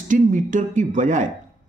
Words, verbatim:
सोलह मीटर की बजाय